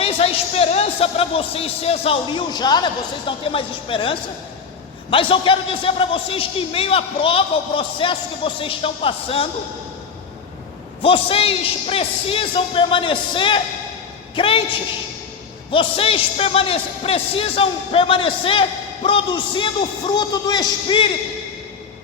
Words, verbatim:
a esperança para vocês se exauriu já, né? Vocês não têm mais esperança, mas eu quero dizer para vocês que em meio à prova, ao processo que vocês estão passando, vocês precisam permanecer crentes, vocês permanece, precisam permanecer produzindo o fruto do Espírito.